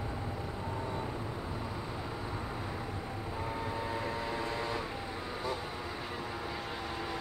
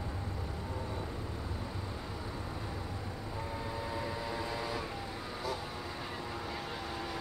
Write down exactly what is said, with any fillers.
(no speech)